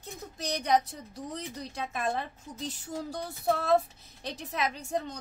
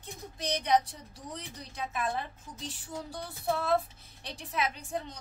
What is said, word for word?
কিন্তু পেয়ে যাচ্ছ দুই দুইটা কালার, খুবই সুন্দর সফট একটি ফ্যাব্রিক্সের মধ্যে।